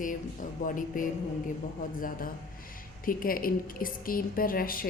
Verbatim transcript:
से body pain होंगे बहुत ज़्यादा, ठीक है। इन स्किन पर रैशेज